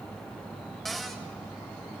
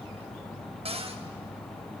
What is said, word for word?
(no speech)